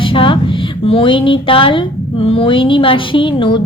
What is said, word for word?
মৈনিতাল, মৈনি মাসি নদী